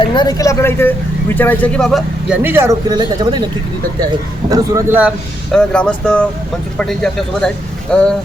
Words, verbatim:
त्यांना देखील आपल्याला इथे विचारायचं की बाबा यांनी जे आरोप केलेले आहेत त्याच्यामध्ये नक्की किती तथ्य आहे. तर सुरुवातीला ग्रामस्थ मनसुख पटेल जे आपल्यासोबत आहेत.